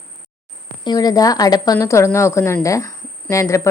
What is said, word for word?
ഇവിടെ ഇതാ അടപ്പൊന്ന് തുറന്നു നോക്കുന്നുണ്ട്. നേന്ത്രപ്പഴം